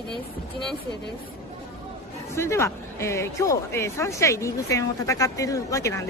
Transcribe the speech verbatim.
です。いちねん生です。それでは、えー、今日、えー、さん試合リーグ戦を戦っているわけなんです